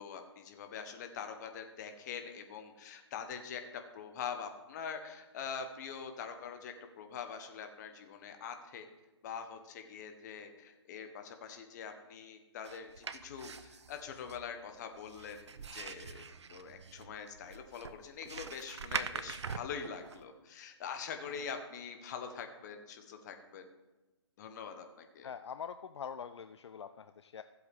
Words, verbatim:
তো আপনি যেভাবে আসলে তারকাদের দেখেন এবং তাদের যে একটা প্রভাব আপনার আ প্রিয় তারকারও যে একটা প্রভাব আসলে আপনার জীবনে আছে বা হচ্ছে গিয়ে যে এর পাশাপাশি যে আপনি তাদের যে কিছু আ ছোটবেলার কথা বললেন যে তো একসময় স্টাইলও ফলো করেছেন। এগুলো বেশ শুনে বেশ ভালোই লাগলো। তো আশা করি আপনি ভালো থাকবেন, সুস্থ থাকবেন। ধন্যবাদ আপনাকে। হ্যাঁ, আমারও খুব ভালো লাগলো এই বিষয়গুলো আপনার সাথে শেয়ার